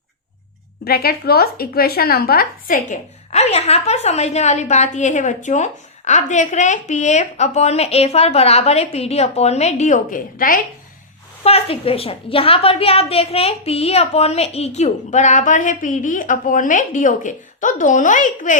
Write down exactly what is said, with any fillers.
Bracket close, equation number second. अब यहाँ पर समझने वाली बात यह है बच्चों, आप देख रहे हैं पी एफ अपॉन में एफ आर बराबर है पी डी अपॉन में डी ओ के, राइट। फर्स्ट इक्वेशन यहाँ पर भी आप देख रहे हैं पी ई अपॉन में ई क्यू बराबर है पी डी अपॉन में डी ओ के। तो दोनों इक्वेशन